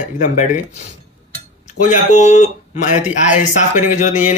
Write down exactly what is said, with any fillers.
एकदम बैठ गई। कोई आपको साफ करने की जरूरत नहीं है।